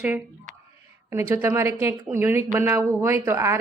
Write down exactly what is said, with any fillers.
છે। અને જો તમારે ક્યાંક યુનિક બનાવવું હોય તો આ